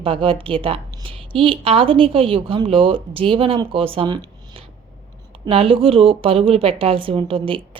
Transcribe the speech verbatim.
భగవద్గీత. ఈ ఆధునిక యుగంలో జీవనం కోసం నలుగురు పరుగులు పెట్టాల్సి ఉంటుంది.